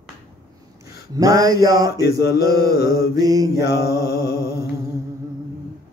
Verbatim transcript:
My Yah is a loving Yah.